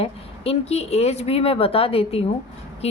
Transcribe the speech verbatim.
इनकी एज भी मैं बता देती हूँ कि